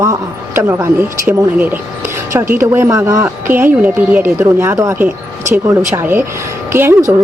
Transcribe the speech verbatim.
တမတော်ကနေချေမုန်းနိုင်ခဲ့တယ်ဆိုတော့ဒီတဝဲမှာက K N U နဲ့ P D F တွေသူတို့များတော့အဖြစ်အခြေကိုလှုပ်ရှားတယ် K N U ဆို